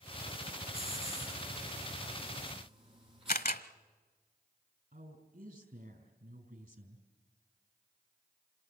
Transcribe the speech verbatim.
Or is there no reason?